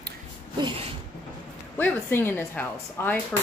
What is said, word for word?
We, we have a thing in this house. I